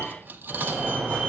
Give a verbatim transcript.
(no speech)